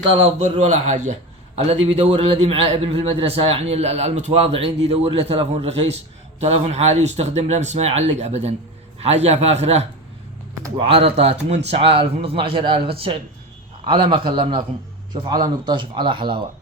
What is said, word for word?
طلب ضر ولا حاجة. الذي بيدور الذي مع ابن في المدرسة يعني المتواضع عندي يدور له تلفون رخيص، تلفون حالي يستخدم لمس ما يعلق أبدا، حاجة فاخرة وعرطات من تسعة آلاف من اثناشر آلاف السعر على ما كلمناكم. شوف على نقطة، شوف على حلاوة.